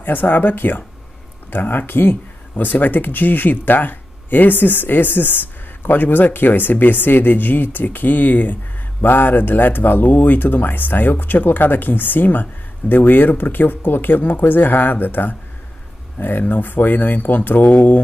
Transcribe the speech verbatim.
essa aba aqui, ó. Tá? Aqui você vai ter que digitar esses, esses códigos aqui, ó. Esse B C, Dedit aqui, barra, delete value e tudo mais, tá? Eu tinha colocado aqui em cima, deu erro porque eu coloquei alguma coisa errada, tá? É, não foi, não encontrou